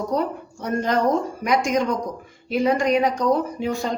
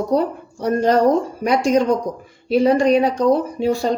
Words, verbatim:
ಅಂದ್ರೆ ಅವು ಮೆತ್ತಗಿರ್ಬೇಕು. ಇಲ್ಲಾಂದ್ರೆ ಏನಾಕ್ಕವು ನೀವು ಸ್ವಲ್ಪ